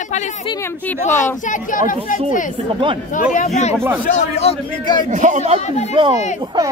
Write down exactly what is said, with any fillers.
Palestinian people. I just saw it. You think I'm blind? No, you think I'm blind. Show your ugly guy. I'm ugly, bro.